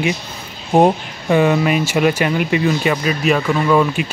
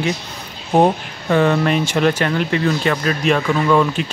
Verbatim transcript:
वो आ, मैं इंशाल्लाह चैनल पे भी उनकी अपडेट दिया करूँगा, उनकी